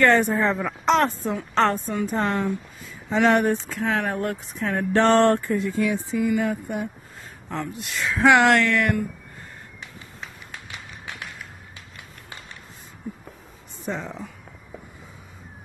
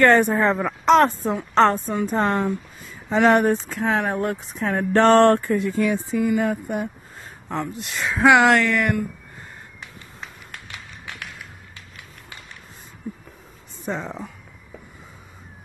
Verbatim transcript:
You guys are having an awesome, awesome time. I know this kind of looks kind of dull because you can't see nothing. I'm just trying. So.